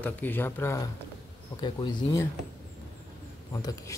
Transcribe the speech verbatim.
Tá aqui já pra qualquer coisinha. Pronto, aqui